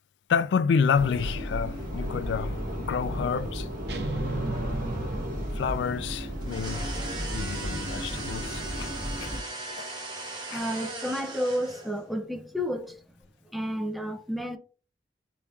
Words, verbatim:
That would be lovely. Uh, you could uh, grow herbs, flowers, maybe mm, vegetables. Uh, tomatoes uh, would be cute, and uh, mint